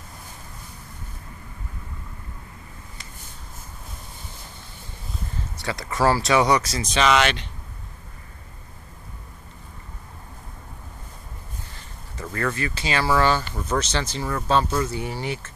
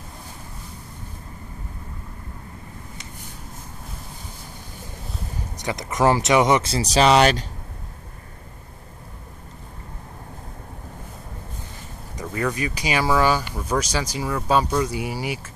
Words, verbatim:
It's got the chrome tow hooks inside. The rear view camera, reverse sensing rear bumper, the unique